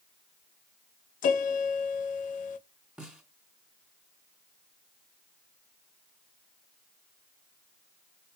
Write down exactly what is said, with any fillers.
(no speech)